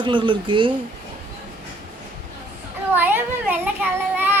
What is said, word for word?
கலர்ல இருக்கு. அது ஒயர் வெள்ளை கலர்ல